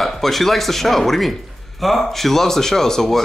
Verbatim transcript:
But she likes the show. What do you mean? Huh? She loves the show, so what?